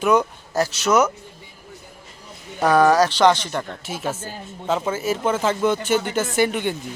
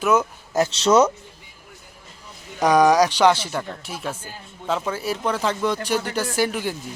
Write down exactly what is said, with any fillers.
মাত্র একশো একশো আশি টাকা। ঠিক আছে, তারপরে এরপরে থাকবে হচ্ছে দুইটা সেন্ডু গেঞ্জি,